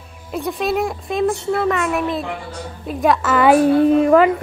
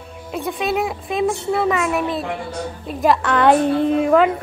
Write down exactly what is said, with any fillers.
It's a famous snowman I made with the I want